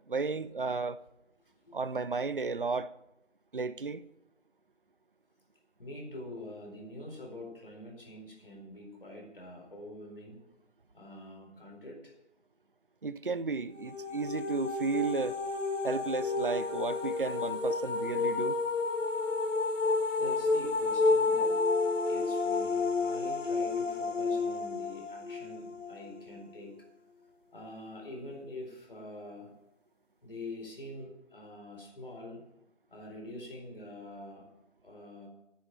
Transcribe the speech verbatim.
weighing uh, on my mind a lot lately. Me too. Uh, the news about climate change can be quite uh, overwhelming, uh, can't it? It can be. It's easy to feel uh, helpless, like what we can one person really do. That's the question that gets me. I try to focus on the action I can take, uh, even if uh, they seem uh, small. Uh, reducing uh, uh,